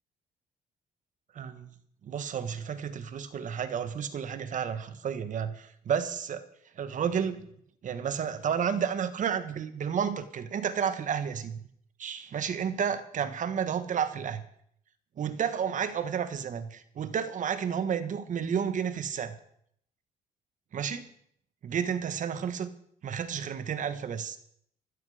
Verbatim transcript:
بص، هو مش فكرة الفلوس كل حاجة، أو الفلوس كل حاجة فعلا حرفيا يعني. بس الراجل، يعني مثلا، طب أنا عندي، أنا هقنعك بال- بالمنطق كده. أنت بتلعب في الأهلي يا سيدي، ماشي؟ أنت كمحمد أهو بتلعب في الأهلي، واتفقوا معاك، أو بتلعب في الزمالك واتفقوا معاك إن هم يدوك مليون جنيه في السنة، ماشي؟ جيت أنت السنة خلصت، ما خدتش غير مئتين ألف بس.